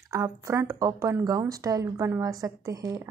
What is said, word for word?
आप front open gown style भी बनवा सकते हैं।